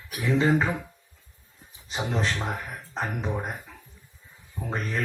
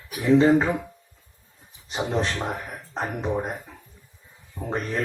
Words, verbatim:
என்றென்றும் சந்தோஷமாக அன்போட உங்கள்